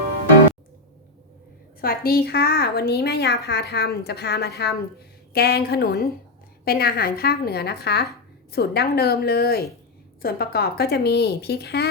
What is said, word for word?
สวัสดีค่ะวันนี้แม่ยาพาทำจะพามาทำแกงขนุนเป็นอาหารภาคเหนือนะคะสูตรดั้งเดิมเลยส่วนประกอบก็จะมีพริกแห้ง